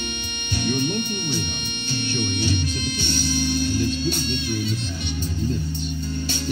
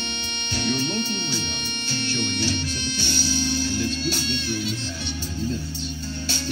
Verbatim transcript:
Your local radar showing any precipitation, and it's been good during the past thirty minutes.